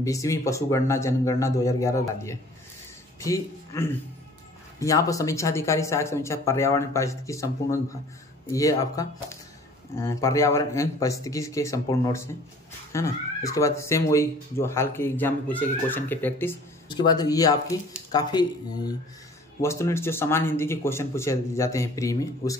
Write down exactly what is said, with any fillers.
बीसवीं पशु गणना जनगणना दो हजार ग्यारह ला दिया। फिर यहाँ पर समीक्षा अधिकारी सहायक समीक्षा पर्यावरण पारिस्थितिकी संपूर्ण, ये आपका पर्यावरण एवं पारिस्थितिकी के संपूर्ण नोट्स हैं, है ना। इसके बाद सेम वही जो हाल के एग्जाम में पूछे गए क्वेश्चन के प्रैक्टिस। उसके बाद ये आपकी काफ़ी वस्तुनिष्ठ जो सामान्य हिंदी के क्वेश्चन पूछे जाते हैं प्री में, उस